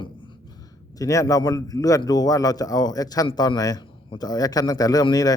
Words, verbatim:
ทีนี้เรามาเลื่อนดูว่าเราจะเอาแอคชั่นตอนไหนผมจะเอาแอคชั่นตั้งแต่เริ่มนี้เลย